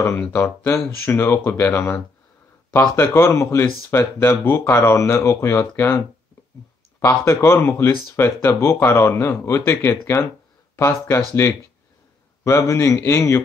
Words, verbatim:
tortdi, shuni o'qib beraman. Paxtakor muxlis sifatida bu qarorni o'qiyotgan Paxtakor muxlis sifatida bu qarorni o'ta ketgan pastkashlik va buning eng